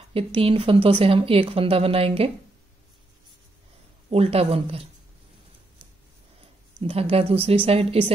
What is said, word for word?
ये तीन फंदों से हम एक फंदा बनाएंगे उल्टा बुनकर। धागा दूसरी साइड इसे